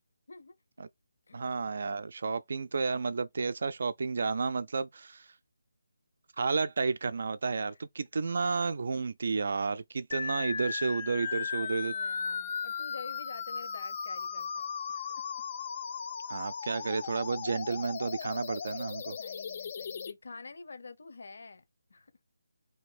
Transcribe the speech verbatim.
अ, हाँ यार, शॉपिंग तो यार मतलब तेरे साथ शॉपिंग जाना मतलब हालत टाइट करना होता है यार। तू कितना घूमती यार, कितना इधर से उधर, इधर से उधर, सच इधर। में यार, और तू जब भी जाते मेरे बैग कैरी करता है। हाँ, अब क्या करे, थोड़ा बहुत जेंटलमैन तो दिखाना पड़ता है ना हमको। सही है, सही है, दिखाना नहीं पड़ता, तू है।